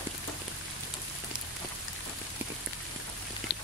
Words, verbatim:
(no speech)